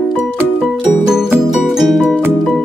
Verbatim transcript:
(no speech)